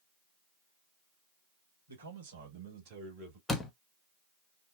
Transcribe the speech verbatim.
The Commissar of the Military Revolution